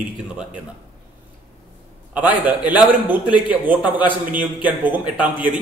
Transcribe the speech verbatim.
ഇരിക്കുന്നത് എന്ന്. അതായത് എല്ലാവരും ബൂത്തിലേക്ക് വോട്ടവകാശം വിനിയോഗിക്കാൻ പോകും എട്ടാം തീയതി.